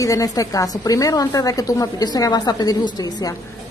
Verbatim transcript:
En este caso, primero, antes de que tú me piques, me vas a pedir justicia.